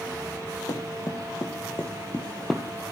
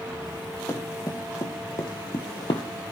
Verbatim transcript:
(no speech)